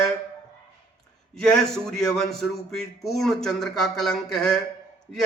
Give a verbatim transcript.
यह सूर्यवंश रूपी पूर्ण चंद्र का कलंक है।